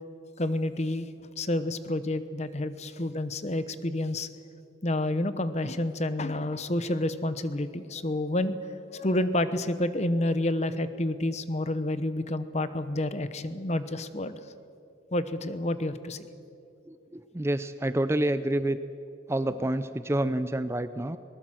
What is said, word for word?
community service project that helps students experience uh, you know compassion and uh, social responsibility. So when students participate in uh, real life activities, moral value become part of their action, not just words. What you say, what you have to say? Yes, I totally agree with all the points which you have mentioned right now.